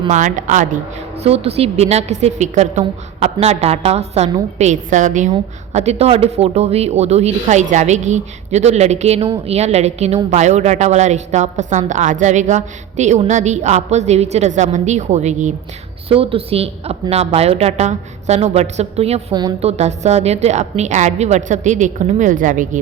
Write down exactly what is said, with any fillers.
Command ਆਦि। ਸੋ ਤੁਸੀਂ ਬਿਨਾਂ ਕਿਸੇ ਫਿਕਰ ਤੋਂ ਆਪਣਾ ਡਾਟਾ ਸਾਨੂੰ ਭੇਜ ਸਕਦੇ ਹੋ ਅਤੇ ਤੁਹਾਡੀ ਫੋਟੋ ਵੀ ਉਦੋਂ ਹੀ ਦਿਖਾਈ ਜਾਵੇਗੀ ਜਦੋਂ ਲੜਕੇ ਨੂੰ ਜਾਂ ਲੜਕੀ ਨੂੰ ਬਾਇਓ ਡਾਟਾ ਵਾਲਾ ਰਿਸ਼ਤਾ ਪਸੰਦ ਆ ਜਾਵੇਗਾ ਅਤੇ ਉਹਨਾਂ ਦੀ ਆਪਸ ਦੇ ਵਿੱਚ ਰਜ਼ਾਮੰਦੀ ਹੋਵੇਗੀ। ਸੋ ਤੁਸੀਂ ਆਪਣਾ ਬਾਇਓ ਡਾਟਾ ਸਾਨੂੰ ਵਟਸਐਪ ਤੋਂ ਜਾਂ ਫ਼ੋਨ ਤੋਂ ਦੱਸ ਸਕਦੇ ਹੋ ਅਤੇ ਆਪਣੀ ਐਡ ਵੀ ਵਟਸਐਪ 'ਤੇ ਦੇਖਣ ਨੂੰ ਮਿਲ ਜਾਵੇਗੀ।